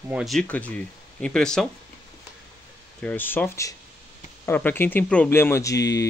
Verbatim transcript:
uma dica de impressão de Airsoft. Para quem tem problema de